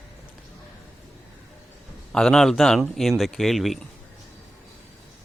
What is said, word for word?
அதனால்தான் இந்த கேள்வி.